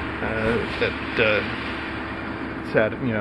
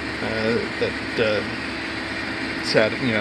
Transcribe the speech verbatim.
uh, that uh, said, you know,